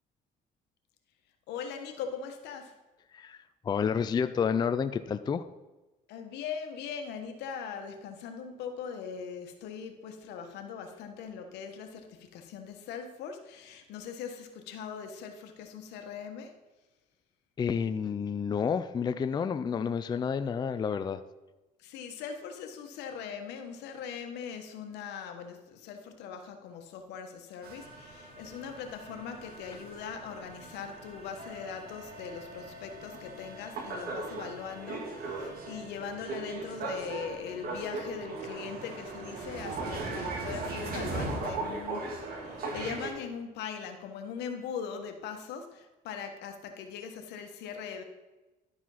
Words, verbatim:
Hola Nico, ¿cómo estás? Hola Rosillo, ¿todo en orden? ¿Qué tal tú? Ah, Bien, bien, Anita, descansando un poco de, estoy pues trabajando bastante en lo que es la certificación de Salesforce. No sé si has escuchado de Salesforce, que es un C R M. Eh, no, mira que no, no, no, no me suena de nada, la verdad. Sí, Salesforce es un C R M. Un C R M es una, bueno, Salesforce trabaja como software as a service. Es una plataforma que te ayuda a organizar tu base de datos de los prospectos que tengas y los vas evaluando y llevándole dentro del viaje del cliente que se dice hasta que lo puedas evaluar en un, le llaman en un pipeline, como en un embudo de pasos para hasta que llegues a hacer el cierre